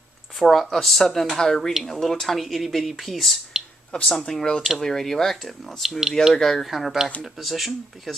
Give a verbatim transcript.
for a, a sudden and higher reading, a little tiny itty-bitty piece of something relatively radioactive. And let's move the other Geiger counter back into position, because